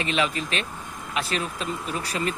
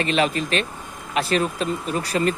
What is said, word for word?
लावतील ते असे वृक्ष वृक्षमित्र